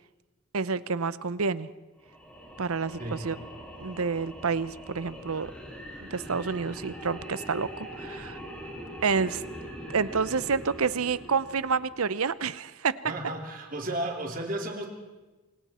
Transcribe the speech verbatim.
es el que más conviene para la Sí, situación del país, por ejemplo, de Estados Unidos y Trump, que está loco. Es- entonces siento que sí confirma mi teoría. o sea, o sea, ya somos